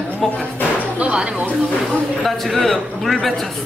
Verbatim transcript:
못 먹겠어. 너 많이 먹었어. 나 지금 물 뱉혔어.